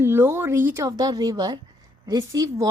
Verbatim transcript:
low reach of the river receive water